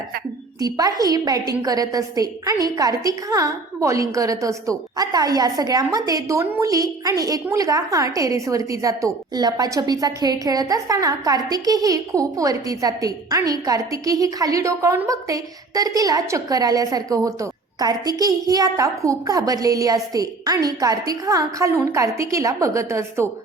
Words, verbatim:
दीपा ही batting करत असते आणि कार्तिक हा बॉलिंग करत असतो। आता या सगळ्यांमध्ये दोन मुली आणि एक मुलगा हा टेरेस वरती जातो। लपाछपीचा खेळ खेळत असताना कार्तिकी ही खूप वरती जाते आणि कार्तिकी ही खाली डोकावून बघते तर तिला चक्कर आल्यासारखं होतं। कार्तिकी ही आता खूप घाबरलेली असते आणि कार्तिक हा खालून कार्तिकीला बघत असतो।